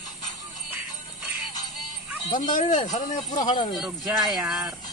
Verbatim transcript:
बंदा नहीं है, सारे ने पूरा खड़ा है। रुक जा यार।